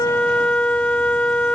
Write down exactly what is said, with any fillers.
(no speech)